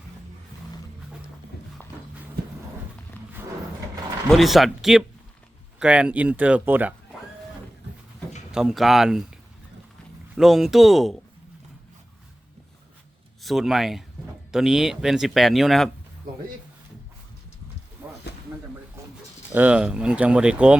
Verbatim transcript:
บริษัทกิฟต์แกรนด์อินเตอร์โปรดักต์ทำการลงตู้สูตรใหม่ตัวนี้เป็นสิบแปดนิ้วนะครับลงได้อีกมันจะไม่ได้กลมเออมันจังบ่ได้กลม